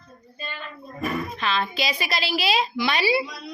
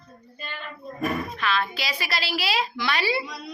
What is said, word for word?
हाँ, कैसे करेंगे? मन